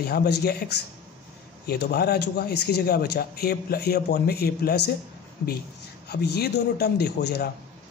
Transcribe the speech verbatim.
यहाँ बच गया x, ये तो बाहर आ चुका, इसकी जगह बचा a प्लस ए अपॉन में a प्लस बी। अब ये दोनों टर्म देखो जरा,